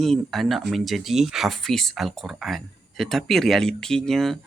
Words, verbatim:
ingin anak menjadi hafiz Al-Quran. Tetapi realitinya